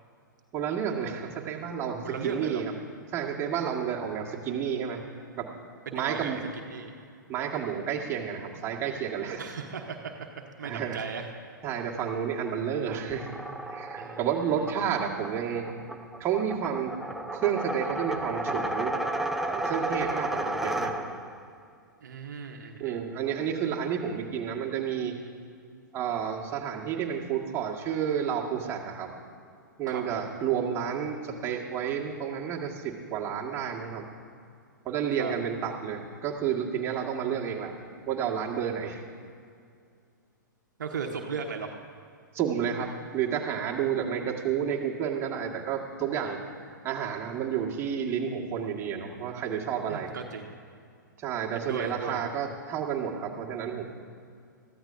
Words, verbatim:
คนละเรื่องเลยสเต็กบ้านเราสกินนี่ครับใช่สเต็กบ้านเรามันจะออกแนวสกินนี่ใช่ไหมแบบไม้กับไม้กับหมูใกล้เคียงกันครับไซส์ใกล้เคียงกันเลยไม่หนักใจอ่ะใช่แต่ฝั่งนู้นนี่อันมันเลิศแต่ว่ารสชาติอะผมยังเขามีความเครื่องสเต็กเขาจะมีความฉุนเครื่องเทศมากอืมอันนี้อันนี้คือร้านที่ผมไปกินนะมันจะมีเอ่อสถานที่ที่เป็นฟู้ดคอร์ทชื่อลาวปูแซดนะครับมันจะรวมร้านสเต็กไว้ตรงนั้นน่าจะสิบกว่าร้านได้นะครับเขาจะเรียงกันเป็นตับเลยก็คือทีนี้เราต้องมาเลือกเองแหละว่าจะเอาร้านเบอร์ไหนก็คือสุ่มเลือกเลยหรอสุ่มเลยครับหรือจะหาดูจากในกระทู้ใน Google ก็ได้แต่ก็ทุกอย่างอาหารนะมันอยู่ที่ลิ้นของคนอยู่ดีเนาะว่าใครจะชอบอะไรก็จริงใช่แต่ส่วนใหญ่ราคาก็เท่ากันหมดครับเพราะฉะนั้นผม